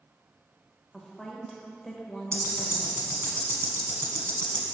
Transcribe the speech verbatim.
A fight that one sided